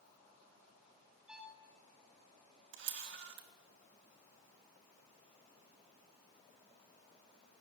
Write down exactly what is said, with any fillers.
(no speech)